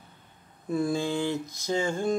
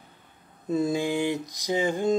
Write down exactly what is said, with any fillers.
nature